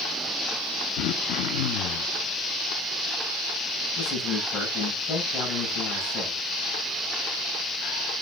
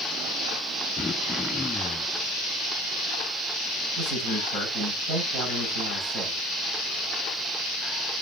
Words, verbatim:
Listen to me, Kirk, and don't doubt anything I say.